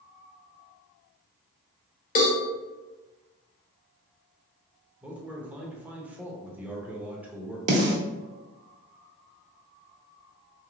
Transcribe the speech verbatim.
Both were inclined to find fault with the archaeological work.